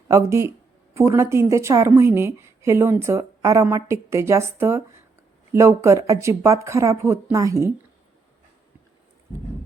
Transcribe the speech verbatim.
अगदी पूर्ण तीन ते चार महिने हे लोणचं आरामात टिकते, जास्त लवकर अजिबात खराब होत नाही.